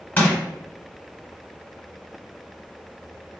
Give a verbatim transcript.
(no speech)